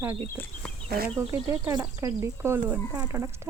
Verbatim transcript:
ಆಗಿತ್ತು. ಹೊರಗೆ ಹೋಗಿದ್ದೆ ತಡ, ಕಡ್ಡಿ ಕೋಲು ಅಂತ ಆಟ ಆಡೋಕ್ಕೆ